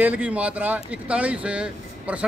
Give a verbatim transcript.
तेल की मात्रा इकतालीस परसेंट